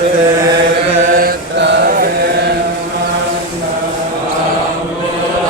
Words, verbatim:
Evet.